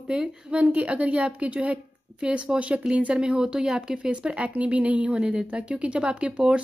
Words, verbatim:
even कि अगर ये आपके जो है फेस वॉश या क्लींजर में हो तो ये आपके फेस पर एक्ने भी नहीं होने देता, क्योंकि जब आपके पोर्स